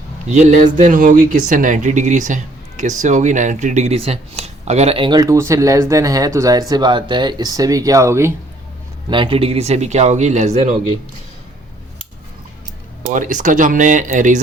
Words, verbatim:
ये less than होगी किससे, नाइन्टी डिग्री से। किससे होगी, नाइन्टी डिग्री से। अगर एंगल टू से लेस देन है तो जाहिर सी बात है इससे भी क्या होगी, नाइन्टी डिग्री से भी क्या होगी, लेस देन होगी। और इसका जो हमने रीज़न